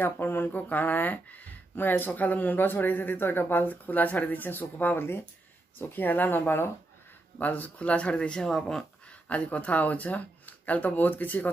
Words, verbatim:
आपण मन को काना है मुझे सकाल मुंड छड़े तो ये बाल खुला छाड़ी देचे सुखबा बोली सुखियाला न बाल बाल खुला छाड़ी देचे आज कथा हो कल तो बहुत किसी